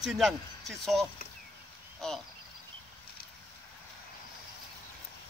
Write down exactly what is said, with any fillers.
尽量去搓，啊。